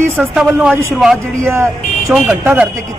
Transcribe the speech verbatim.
संस्था वालों अज शुरुआत जी है चौं घंटा घर से की